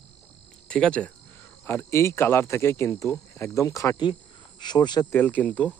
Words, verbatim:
ঠিক আছে। আর এই কালার থেকে কিন্তু একদম খাঁটি সর্ষের তেল কিন্তু